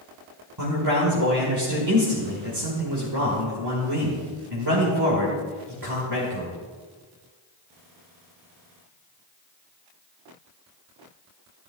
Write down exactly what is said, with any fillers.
Farmer Brown's boy understood instantly that something was wrong with one wing, and running forward, he caught Redcoat.